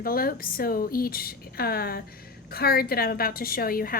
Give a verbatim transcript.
envelopes. So each uh, card that I'm about to show you has